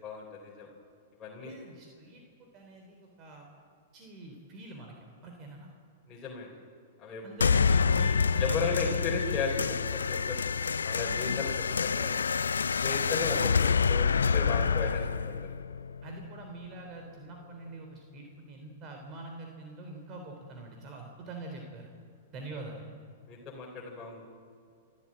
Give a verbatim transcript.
బావుంటది నిజం. ఇవన్నీ లేదండి. స్ట్రీట్ ఫుడ్ అనేది ఒక మంచి ఫీల్ మనకి ఎవరికైనా. నిజమే. అవి అందులో ఎవరైనా ఎక్స్‌పీరియన్స్ చేయాల్సిందే ప్రతి ఒక్కరు. అలా జీవితంలో ఖచ్చితంగా చేస్తేనే వాళ్ళకి వాస్తవమైన ఉంటది. అది కూడా మీలాగా చిన్నప్పటి నుండి ఒక స్ట్రీట్ ఫుడ్‌ని ఎంత అభిమానంగా తినడం ఇంకా గొప్పతనం అండి. చాలా అద్భుతంగా చెప్పారు. ధన్యవాదాలు. మీతో మాట్లాడడం బాగుంది.